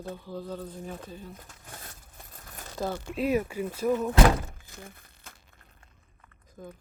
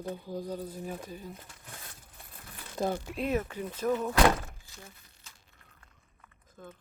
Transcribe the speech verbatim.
Треба було зараз зайняти він. Так, і окрім цього, все.